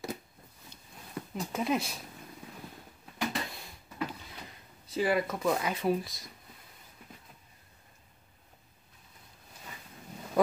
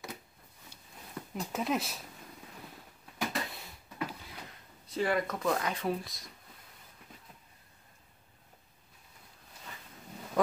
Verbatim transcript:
Goodness. So you got a couple of iPhones.